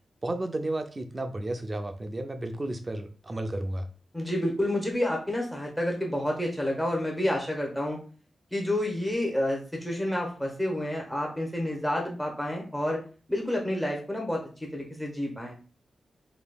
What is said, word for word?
बहुत-बहुत धन्यवाद कि इतना बढ़िया सुझाव आपने दिया। मैं बिल्कुल इस पर अमल करूँगा। जी, बिल्कुल, मुझे भी आपकी ना सहायता करके बहुत ही अच्छा लगा और मैं भी आशा करता हूँ कि जो ये अ, सिचुएशन में आप फँसे हुए हैं, आप इनसे निज़ात पा पाएँ और बिल्कुल अपनी लाइफ़ को ना बहुत अच्छी तरीके से जी पाएँ।